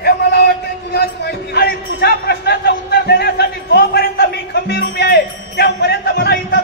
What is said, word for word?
हे मला वाटतं तुलाच माहिती. आणि तुझ्या प्रश्नाचं उत्तर देण्यासाठी जोपर्यंत मी खंबीर उभी आहे त्यापर्यंत मला इथं